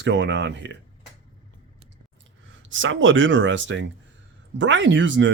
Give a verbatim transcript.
going on here. Somewhat interesting, Brian Yuzna